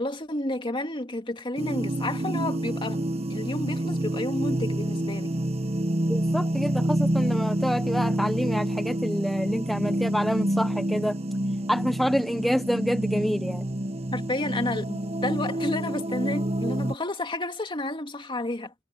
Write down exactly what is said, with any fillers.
خلاص ان كمان كانت بتخليني انجز، عارفه اللي هو بيبقى اليوم بيخلص بيبقى يوم منتج بالنسبه لي. بالظبط جدا، خاصة لما تقعدي بقى تعلمي على الحاجات اللي اللي انت عملتيها بعلامة صح كده. عارفة شعور الإنجاز ده بجد جميل يعني. حرفيا انا ال- ده الوقت اللي انا بستناه، اللي انا بخلص الحاجه بس عشان اعلم صح عليها.